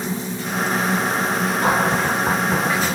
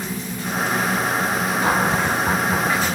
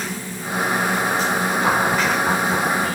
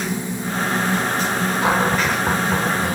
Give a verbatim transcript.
(no speech)